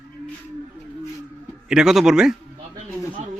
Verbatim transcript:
এটা কত পড়বে?